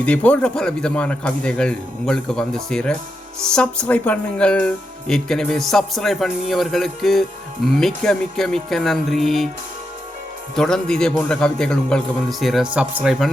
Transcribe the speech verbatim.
இதே போன்ற பல விதமான கவிதைகள் உங்களுக்கு வந்து சேர சப்ஸ்கிரைப் பண்ணுங்கள். ஏற்கனவே சப்ஸ்கிரைப் பண்ணியவர்களுக்கு மிக்க மிக்க மிக்க நன்றி. தொடர்ந்து இதே போன்ற கவிதைகள் உங்களுக்கு வந்து சேர சப்ஸ்கிரைப் பண்ண